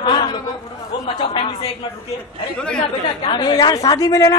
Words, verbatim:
वो मचाओ फैमिली से एक मिनट रुकिए। अरे यार शादी में लेना